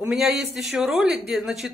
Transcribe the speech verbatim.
У меня есть еще ролик, где, значит,